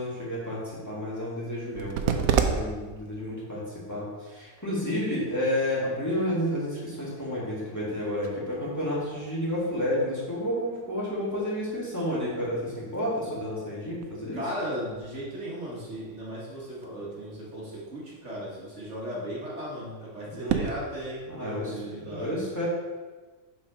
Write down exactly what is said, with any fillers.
não cheguei a participar, mas é um desejo meu, eu desejo muito participar. Inclusive, é, abriram as, as inscrições para um evento que vai ter agora aqui, para campeonatos de League of Legends. Acho que eu vou, eu acho que eu vou fazer minha inscrição ali, cara. Você se importa só dando saidinha pra fazer isso? Cara, de jeito nenhum, mano. Se, ainda mais se você, você falou, você curte, cara. Se você joga bem, vai lá, mano. Capaz de você ganhar até, hein? Ah, eu, eu espero.